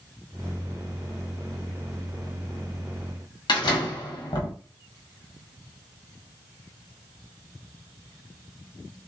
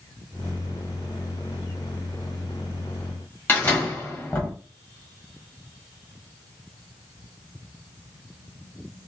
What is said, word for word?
(no speech)